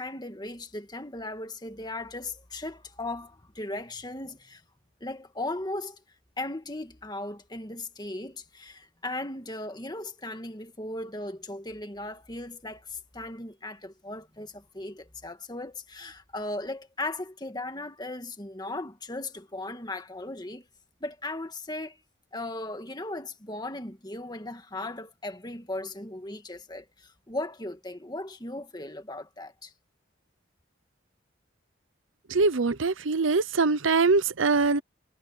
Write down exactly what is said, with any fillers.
time they reach the temple, I would say they are just stripped of directions, like almost emptied out in the stage. And uh, you know, standing before the Jyotirlinga feels like standing at the birthplace of faith itself. So it's uh, like as if Kedarnath is not just born mythology, but I would say, uh, you know, it's born and new in the heart of every person who reaches it. What you think? What you feel about that? Actually, what I feel is sometimes uh,